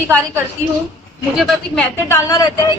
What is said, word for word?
कार्य करती हूँ, मुझे बस एक मैसेज डालना रहता है